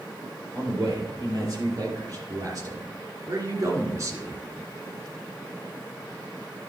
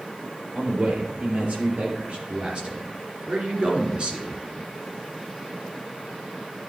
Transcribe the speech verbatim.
On the way, he met three beggars who asked him, "Where are you going this evening?"